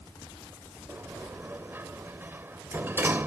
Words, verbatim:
(no speech)